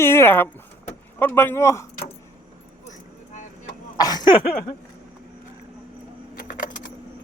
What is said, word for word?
นี่แหละครับคนเบิ่งว่า